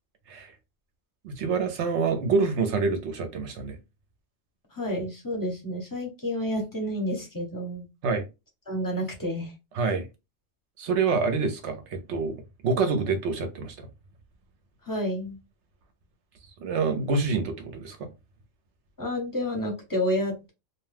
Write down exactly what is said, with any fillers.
藤原さんはゴルフもされるとおっしゃってましたね。はい、そうですね。最近はやってないんですけど、はい。時間がなくて。はい。それはあれですか？えっと、ご家族でとおっしゃってました。はい。それはご主人とってことですか？あ、ではなくて、親